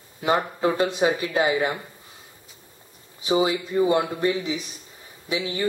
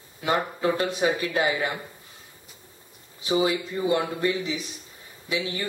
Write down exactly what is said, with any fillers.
not total circuit diagram. So if you want to build this, then you